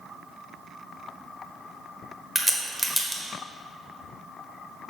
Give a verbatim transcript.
(no speech)